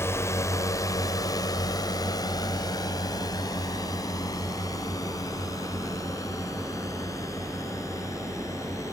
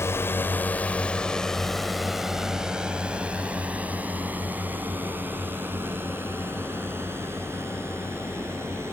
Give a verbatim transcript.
(no speech)